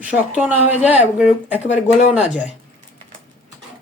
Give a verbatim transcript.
শক্ত না হয়ে যায় এবং একেবারে গলেও না যায়।